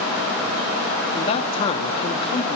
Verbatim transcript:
In that time, the whole company